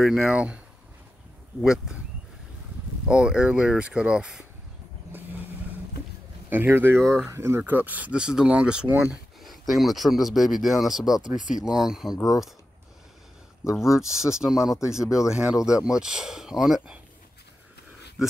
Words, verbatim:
Right now, with all the air layers cut off. And here they are in their cups. This is the longest one. I think I'm gonna trim this baby down. That's about three feet long on growth. The root system, I don't think it's gonna be able to handle that much on it. This